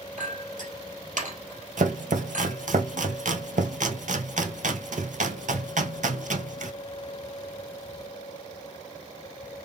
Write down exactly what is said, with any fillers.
(no speech)